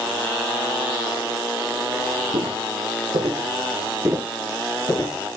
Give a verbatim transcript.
(no speech)